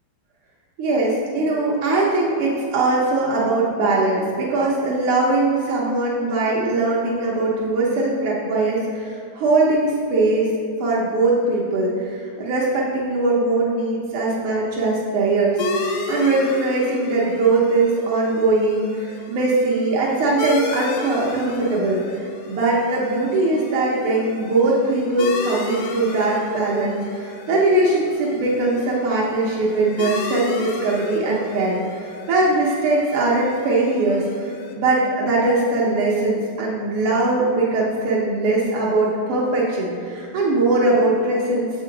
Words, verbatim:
Yes, you know, I think it's also about balance because loving someone while learning about yourself requires holding space for both people, respecting your own needs as much as theirs, and recognizing that growth is ongoing, messy, and sometimes uncomfortable. But the beauty is that when both people commit to that balance, the relationship becomes a partnership with the self-discovery and growth, where mistakes aren't failures, but that is the lessons, and love becomes then less about perfection and more about presence